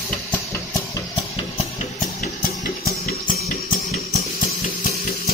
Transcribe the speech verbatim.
(no speech)